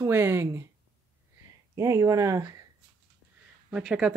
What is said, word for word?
Wing. Yeah, you wanna wanna check out